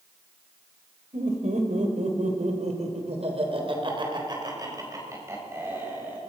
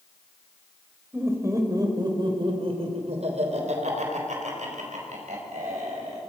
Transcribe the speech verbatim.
(no speech)